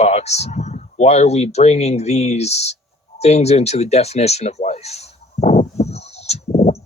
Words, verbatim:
box, why are we bringing these things into the definition of life?